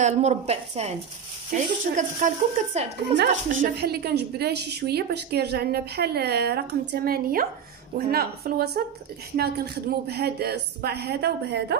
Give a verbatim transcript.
المربع الثاني يعني باش كتبقى لكم كتساعدكم هنا هنا بحال اللي كنجبدوها شي شويه باش كيرجع لنا بحال رقم ثمانية. وهنا في الوسط حنا كنخدموا بهذا الصباع هذا وبهذا